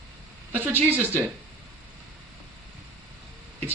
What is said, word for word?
That's what Jesus did.